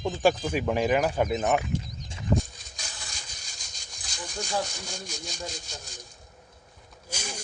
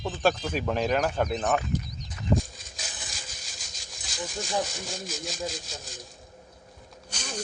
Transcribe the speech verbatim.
ਉਦੋਂ ਤੱਕ ਤੁਸੀਂ ਬਣੇ ਰਹਿਣਾ ਸਾਡੇ ਨਾਲ। ਉਦੋਂ ਸਾਥੀ ਬਣੀ ਜਾਂਦੇ ਰਿਸ਼ਤਾ